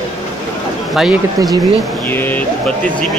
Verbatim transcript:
भाई ये कितने जी बी है? ये बत्तीस जी बी